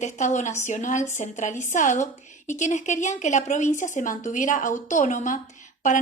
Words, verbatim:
Estado nacional centralizado y quienes querían que la provincia se mantuviera autónoma para